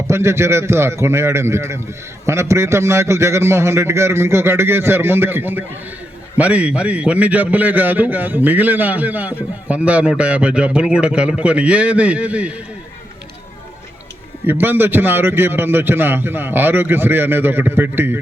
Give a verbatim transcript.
ప్రపంచ చరిత్ర కొనియాడింది. మన ప్రీతం నాయకులు జగన్మోహన్ రెడ్డి గారు ఇంకొక అడుగేశారు ముందుకి. మరి కొన్ని జబ్బులే కాదు, మిగిలిన వంద నూట యాభై జబ్బులు కూడా కలుపుకొని ఏది ఇబ్బంది వచ్చిన ఆరోగ్య ఇబ్బంది వచ్చిన ఆరోగ్యశ్రీ అనేది ఒకటి పెట్టి